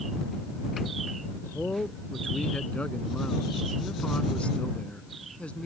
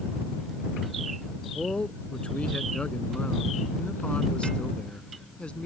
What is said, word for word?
The hole which we had dug in the mound in the pond was still there, as